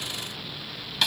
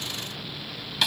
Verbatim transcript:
(no speech)